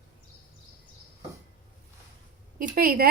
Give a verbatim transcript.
இப்போ இதை